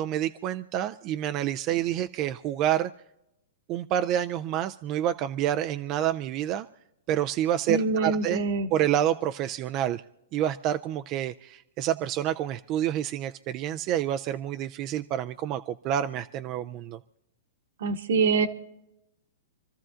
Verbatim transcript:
me di cuenta y me analicé y dije que jugar un par de años más no iba a cambiar en nada mi vida, pero sí iba a No ser tarde inventes. por el lado profesional. Iba a estar como que esa persona con estudios y sin experiencia iba a ser muy difícil para mí como acoplarme a este nuevo mundo. Así es.